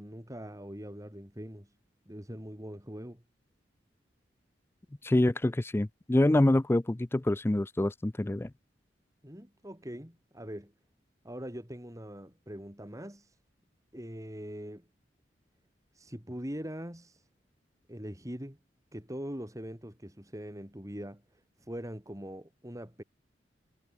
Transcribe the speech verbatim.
Nunca oí hablar de Infamous. Debe ser muy buen juego. Sí, yo creo que sí. Yo nada más lo jugué poquito, pero sí me gustó bastante la idea. Mm, ok, a ver. Ahora yo tengo una pregunta más. Eh, si pudieras elegir que todos los eventos que suceden en tu vida fueran como una